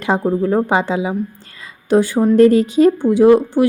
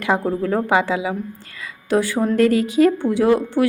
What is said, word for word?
ঠাকুরগুলো পাতালাম। তো সন্ধে দেখিয়ে পুজো পুজো